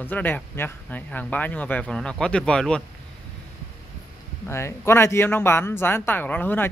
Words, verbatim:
rất là đẹp nhá. Đấy, hàng bãi nhưng mà về phải nói là quá tuyệt vời luôn. Đấy, con này thì em đang bán giá hiện tại của nó là hơn hai